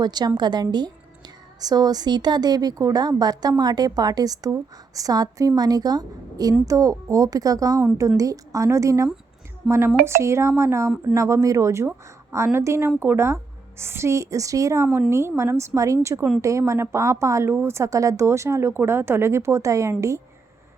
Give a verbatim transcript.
వచ్చాం కదండి. సో సీతాదేవి కూడా భర్త మాటే పాటిస్తూ సాత్విమణిగా ఎంతో ఓపికగా ఉంటుంది. అనుదినం మనము శ్రీరామ నవమి రోజు అనుదినం కూడా శ్రీ శ్రీరాముణ్ణి మనం స్మరించుకుంటే మన పాపాలు సకల దోషాలు కూడా తొలగిపోతాయండి.